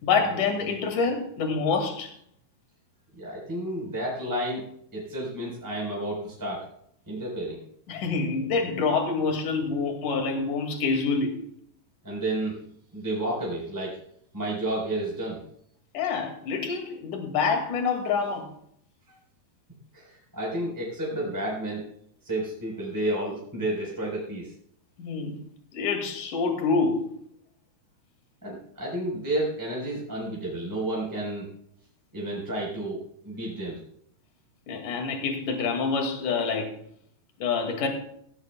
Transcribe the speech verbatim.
But then the interfere the most. Yeah, I think that line itself means I am about to start interfering. They drop emotional boom, uh, like bombs casually. And then they walk away like my job here is done. Yeah, literally the Batman of drama. I think except the Batman saves people, they all they destroy the peace. Hmm. It's so true. And I think their energy is unbeatable. No one can even try to beat them. And if the drama was uh, like uh, the con-